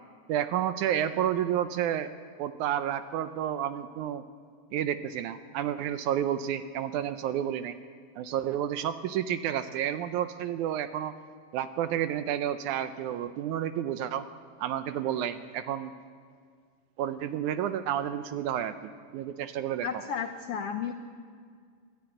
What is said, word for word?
তো এখন হচ্ছে এরপরও যদি হচ্ছে ওর তো আর রাগ করার তো আমি কোনো ইয়ে দেখতেছি না। আমি ওর সাথে সরি বলছি, এমনটা যে আমি সরি বলি নাই, আমি সরি বলছি, সবকিছুই ঠিকঠাক আছে। এর মধ্যে হচ্ছে যদি ও এখনো রাগ করে থাকে টেনে, তাইলে হচ্ছে আর কি বলবো, তুমি ওর একটু বোঝাও। আমাকে তো বললাই এখন, পরে যদি তুমি বুঝাইতে পারো তাহলে আমাদের একটু সুবিধা হয় আর কি। তুমি একটু চেষ্টা করে দেখো। আচ্ছা আচ্ছা, আমি